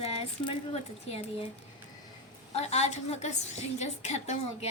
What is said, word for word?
Smell भी बहुत अच्छी आ रही है। और आज हम लोग का स्प्रिंकल्स खत्म हो गया।